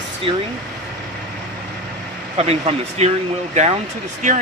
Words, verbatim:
steering, coming from the steering wheel down to the steering